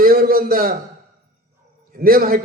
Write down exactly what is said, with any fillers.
ದೇವರಿಗೊಂದ ನೇಮ